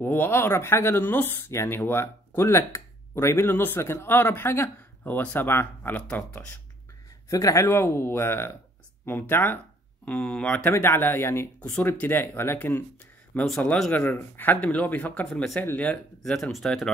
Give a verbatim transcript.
وهو اقرب حاجه للنص، يعني هو كلك قريبين للنص لكن اقرب حاجه هو سبعة على تلتاشر. فكره حلوه وممتعه، معتمده على يعني كسور ابتدائي، ولكن ما يوصلهاش غير حد من اللي هو بيفكر في المسائل اللي هي ذات المستويات العليا.